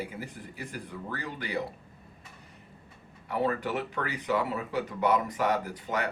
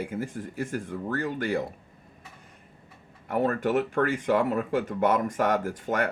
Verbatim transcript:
And this is this is the real deal. I want it to look pretty, so I'm going to put the bottom side that's flat